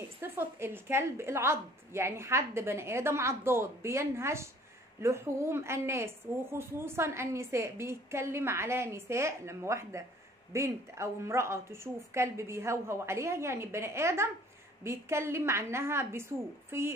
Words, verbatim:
صفة الكلب العض، يعني حد بني ادم عضاد بينهش لحوم الناس وخصوصا النساء، بيتكلم على نساء. لما واحدة بنت او امرأة تشوف كلب بيهوهو عليها يعني بني ادم بيتكلم عنها بسوء في